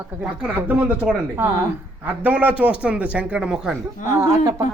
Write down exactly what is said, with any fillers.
పక్కన అద్దం ఉందో చూడండి, అద్దంలో చూస్తుంది శంకరుడి ముఖాన్ని.